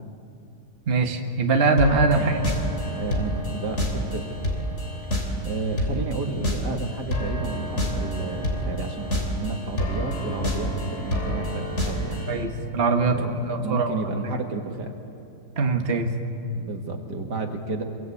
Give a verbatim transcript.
ماشي، يبقى الأقدم أقدم حاجة. يعني ده آه، خليني اقول اقدم حاجه تقريبا الخارج، عشان انا في عربيات والعربيات كويس، العربيات والقطورة ممكن يبقى المحرك البخاري. ممتاز. بالظبط. وبعد كده